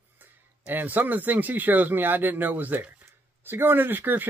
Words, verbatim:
And some of the things he shows me I didn't know was there. So go in the description.